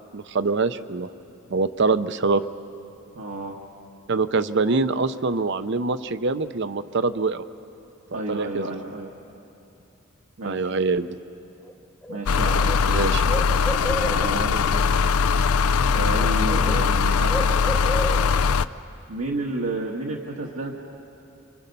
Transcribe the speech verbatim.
ما خدوهاش والله. هو اتطرد بسبب اه كانوا كسبانين اصلا وعاملين ماتش جامد، لما اتطرد وقعوا ايوه فالتانية ايوه كسبوا. ايوه ايوه ايوه ماشي. هي دي. ماشي يا باشا. ماشي. سؤال مثلا. مين ال مين الفتى الذهبي